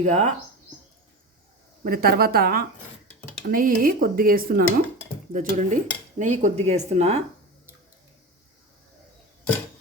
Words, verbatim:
ఇక మరి తర్వాత నెయ్యి కొద్దిగా వేస్తున్నాను. ఇదో చూడండి, నెయ్యి కొద్దిగా వేస్తున్నా.